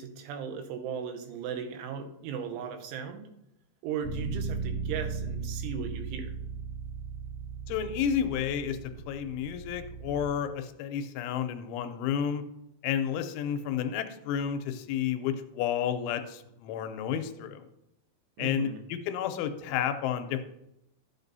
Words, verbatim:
to tell if a wall is letting out, you know, a lot of sound? Or do you just have to guess and see what you hear? So, an easy way is to play music or a steady sound in one room and listen from the next room to see which wall lets more noise through. And Hmm. you can also tap on different